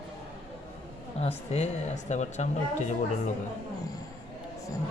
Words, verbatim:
আস্তে আস্তে আবার চামড়া উঠতে যে বড় লোক